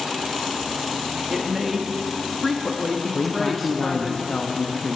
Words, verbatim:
It may frequently be traced by the